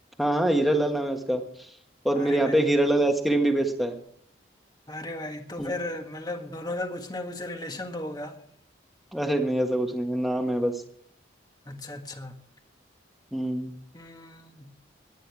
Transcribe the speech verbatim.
हाँ हाँ, हीरालाल नाम है उसका। और मेरे अरे यहाँ पे एक भाई। हीरालाल आइसक्रीम भी बेचता है। अरे भाई, तो फिर मतलब दोनों का कुछ ना कुछ रिलेशन तो होगा। अरे नहीं, ऐसा कुछ नहीं है, नाम है बस। अच्छा अच्छा। हम्म। हम्म,